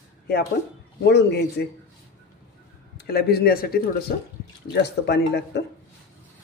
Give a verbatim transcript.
हे आपण मळून घ्यायचे. ह्याला भिजण्यासाठी थोडंसं जास्त पाणी लागतं.